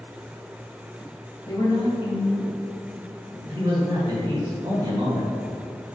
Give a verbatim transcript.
They were laughing. He was glad that peace only a moment.